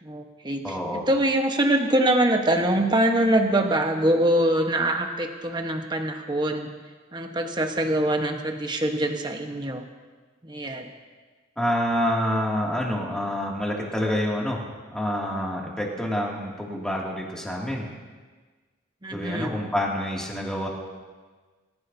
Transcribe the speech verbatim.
Okey. Oo. Ito yung sunod ko naman na tanong, paano nagbabago o naaapektuhan ng panahon ang pagsasagawa ng tradisyon diyan sa inyo? Ayan. Ah, ano, ah, malaki talaga yung ano, ah, epekto ng pagbabago dito sa'min. Tuwing ano, Mm. kung paano isinagawa